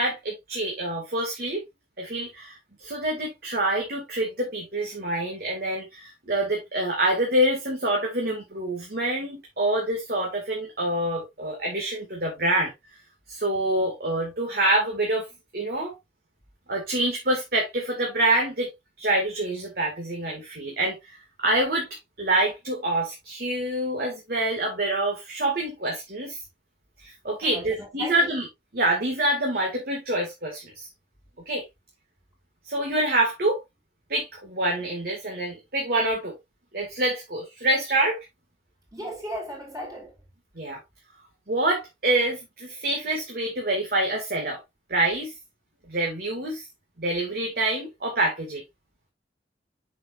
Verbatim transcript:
that it cha- uh, firstly I feel so that they try to trick the people's mind, and then the, the uh, either there is some sort of an improvement or this sort of an uh, uh, addition to the brand. So uh, to have a bit of, you know, a change perspective for the brand, they try to change the packaging, I feel. And I would like to ask you as well a bit of shopping questions. Okay, Uh, this, these are the, yeah, these are the multiple choice questions. Okay, so you will have to pick one in this, and then pick one or two. Let's let's go. Should I start? yes, yes, I'm excited. Yeah. What is the safest way to verify a seller? Price, reviews, delivery time, or packaging?